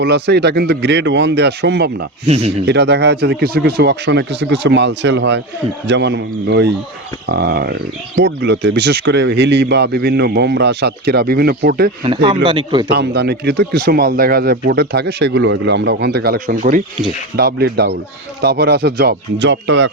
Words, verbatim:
আছে, এটা কিন্তু গ্রেড ওয়ান দেওয়া সম্ভব না। এটা দেখা যাচ্ছে যে কিছু কিছু অকশনে কিছু কিছু মাল সেল হয়, যেমন ওই পোর্টগুলোতে, বিশেষ করে হিলি বা বিভিন্ন বোমরা সাতক্ষীরা বিভিন্ন পোর্টে আমদানিকৃত কিছু মাল দেখা যায় পোর্টে থাকে, সেগুলো এগুলো আমরা ওখান থেকে কালেকশন করি। ডাবলিট ডাউল, তারপরে আছে জব, জবটাও